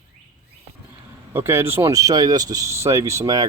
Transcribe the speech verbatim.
Okay, I just wanted to show you this to save you some aggravation.